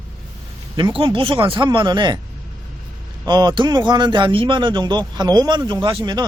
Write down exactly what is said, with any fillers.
리모컨 부속 한 삼만 원에 어, 등록하는데 한 이만 원 정도, 한 오만 원 정도 하시면은